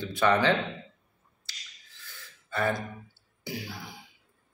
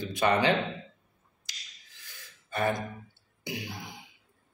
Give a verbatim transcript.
channel. And